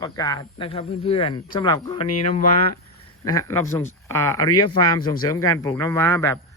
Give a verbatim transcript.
ประกาศนะครับเพื่อนๆสำหรับกรณีน้ำว้านะฮะเราส่งอริยฟาร์มส่งเสริมการปลูกน้ำว้าแบบ